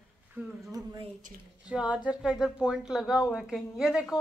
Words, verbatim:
charger का इधर point लगा हुआ है कहीं, ये देखो